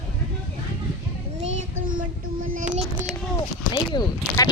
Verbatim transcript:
Ini akan menemani ibu. Ayo.